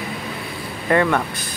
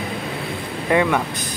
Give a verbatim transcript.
Air Max.